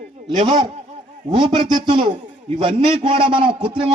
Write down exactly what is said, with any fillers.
liver, ఊపిరితిత్తులు ఇవన్నీ కూడా మనం కృత్రిమ